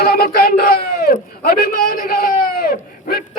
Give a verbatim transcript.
ಮುಖಂಡರು ಅಭಿಮಾನಿಗಳು